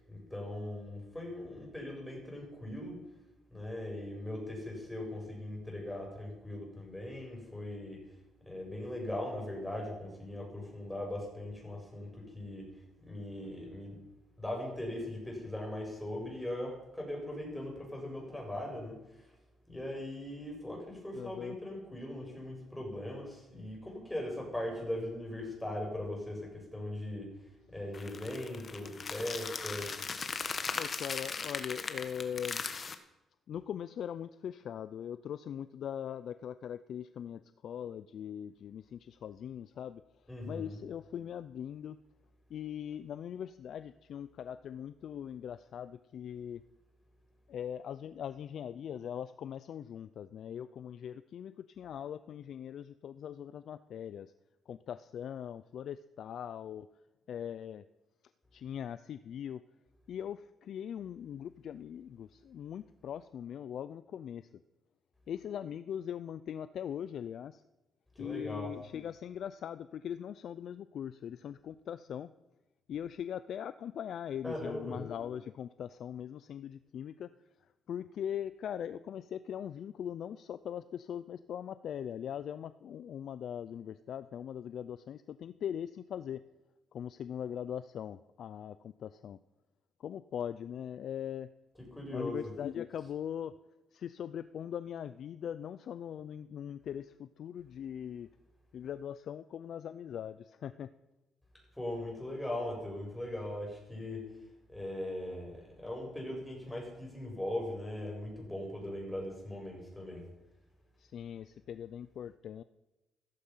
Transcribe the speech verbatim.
Então foi um período bem tranquilo, né? E meu T C C eu consegui entregar tranquilo também, foi é, bem legal, na verdade, eu consegui aprofundar bastante um assunto que me, me dava interesse de pesquisar mais sobre, e eu acabei aproveitando para fazer o meu trabalho, né? E aí foi, que foi um final bem tranquilo, não tive muitos problemas. E como que era essa parte da vida universitária para você, essa questão de, é, de eventos, festas? Oh, cara, olha, é... no começo eu era muito fechado, eu trouxe muito da, daquela característica minha de escola, de, de me sentir sozinho, sabe? Uhum. Mas eu fui me abrindo, e na minha universidade tinha um caráter muito engraçado que... É, as, as engenharias, elas começam juntas, né? Eu, como engenheiro químico, tinha aula com engenheiros de todas as outras matérias, computação, florestal, é, tinha civil, e eu criei um, um grupo de amigos muito próximo meu logo no começo. Esses amigos eu mantenho até hoje, aliás. Que legal. Chega a ser engraçado, porque eles não são do mesmo curso, eles são de computação. E eu cheguei até a acompanhar eles em algumas aulas de computação, mesmo sendo de química, porque, cara, eu comecei a criar um vínculo não só pelas pessoas, mas pela matéria. Aliás, é uma, uma das universidades, né, uma das graduações que eu tenho interesse em fazer como segunda graduação, a computação. Como pode, né? É, que curioso. A universidade acabou se sobrepondo à minha vida, não só no, no, no interesse futuro de, de graduação, como nas amizades. Pô, muito legal, Matheus, muito legal. Acho que é, é um período que a gente mais se desenvolve, né? É muito bom poder lembrar desses momentos também. Sim, esse período é importante.